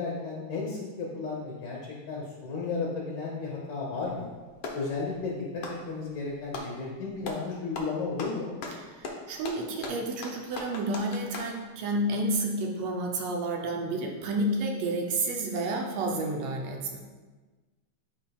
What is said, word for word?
Derken en sık yapılan ve gerçekten sorun yaratabilen bir hata var mı? Özellikle dikkat etmemiz gereken belirgin bir yanlış uygulama olur mu? Şöyle ki evde çocuklara müdahale ederken en sık yapılan hatalardan biri panikle gereksiz veya fazla müdahale etmek.